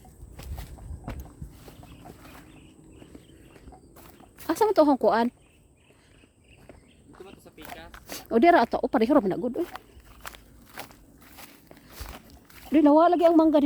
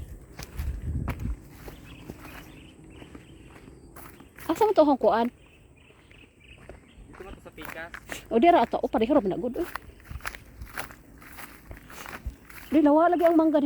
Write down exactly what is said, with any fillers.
Asa mo to akong kuan? Dito mo to sa pikas. O dira ato, o pareho ra man na gud. Di nawala lagi ang mangga.